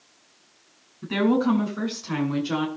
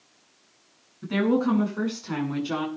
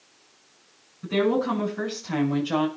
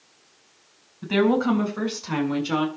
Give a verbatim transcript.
There will come a first time when John